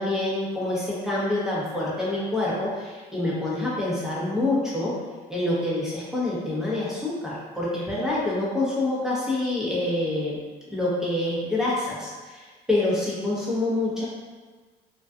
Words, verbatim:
bien como ese cambio tan fuerte en mi cuerpo y me pones a pensar mucho en lo que dices con el tema de azúcar, porque es verdad, yo no consumo casi eh, lo que es grasas, pero sí consumo mucha